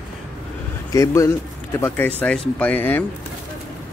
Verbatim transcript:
Kabel kita pakai saiz empat milimeter.